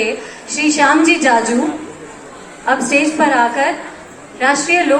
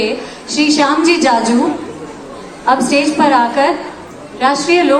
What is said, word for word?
श्री श्याम जी जाजू अब स्टेज पर आकर राष्ट्रीय लोक